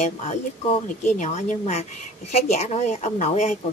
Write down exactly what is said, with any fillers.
em ở với cô này kia nhỏ, nhưng mà khán giả nói ông nội ai còn